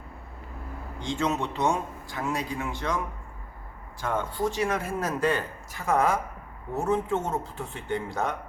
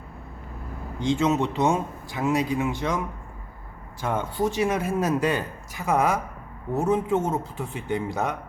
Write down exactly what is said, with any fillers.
이종 보통 장내 기능 시험. 자, 후진을 했는데 차가 오른쪽으로 붙었을 때입니다.